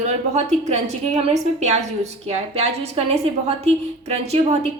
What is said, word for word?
और बहुत ही क्रंची, क्योंकि हमने इसमें प्याज यूज किया है। प्याज यूज करने से बहुत ही क्रंची और बहुत ही